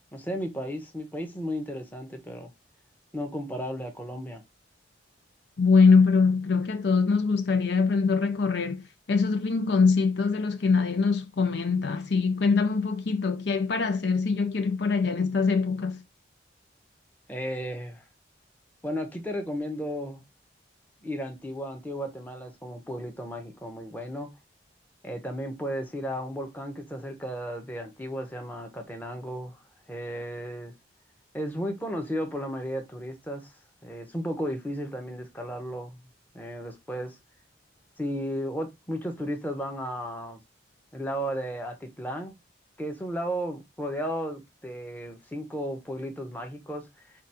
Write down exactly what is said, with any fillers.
No sé, mi país, mi país es muy interesante, pero no comparable a Colombia. Bueno, pero creo que a todos nos gustaría de pronto recorrer esos rinconcitos de los que nadie nos comenta. Sí, cuéntame un poquito, ¿qué hay para hacer si yo quiero ir por allá en estas épocas? Eh, bueno, aquí te recomiendo ir a Antigua. Antigua Guatemala es como un pueblito mágico muy bueno. Eh, también puedes ir a un volcán que está cerca de Antigua, se llama Catenango. Eh, es muy conocido por la mayoría de turistas. Eh, es un poco difícil también de escalarlo. Eh, después, si ot- muchos turistas van a el lago de Atitlán, que es un lago rodeado de cinco pueblitos mágicos.